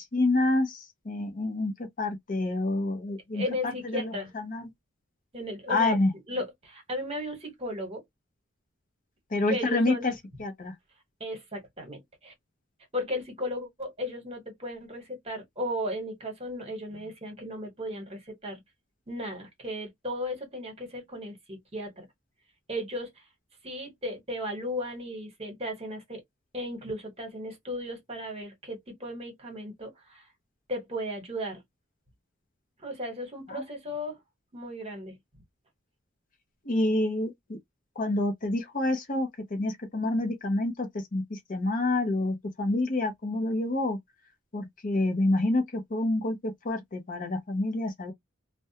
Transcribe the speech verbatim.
medicinas, ¿en, en qué parte? ¿O en En qué el parte de lo psiquiatra, sanal? en el, o Ah, sea, en el- lo, a mí me había un psicólogo pero él que te ellos remite al son psiquiatra. exactamente, porque el psicólogo, ellos no te pueden recetar, o en mi caso, no- ellos me decían que no me podían recetar nada, que todo eso tenía que ser con el psiquiatra. Ellos sí te, te evalúan y dice, te hacen hasta, e incluso te hacen estudios para ver qué tipo de medicamento te puede ayudar. O sea, eso es un Ah, proceso muy grande. y y cuando te dijo eso, que tenías que tomar medicamentos, ¿te sentiste mal o tu familia cómo lo llevó? Porque me imagino que fue un golpe fuerte para la familia saber